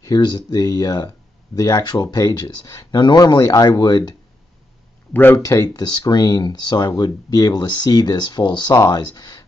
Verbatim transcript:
Here's the uh, the actual pages. Now normally I would rotate the screen so I would be able to see this full size,